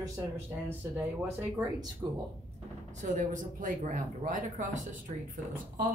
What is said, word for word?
Center stands today was a grade school. So there was a playground right across the street for those